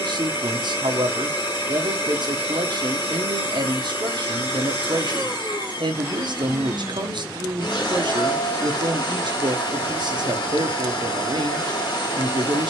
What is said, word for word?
sequence, however, better fits a collection aiming at instruction than at pleasure, and the wisdom which comes through pleasure within each book the pieces have therefore been arranged in figurative